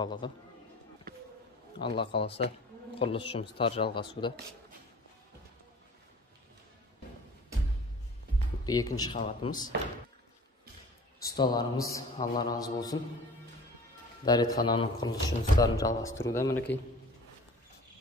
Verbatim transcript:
Alalım. Allah qalasa quruluş işimiz tar жалғасуда. Bu ikinci qavatımız. Ustalarımız Allah razı olsun. Dərətxananın quruluş işimiz tar жалғастыруда мінекей.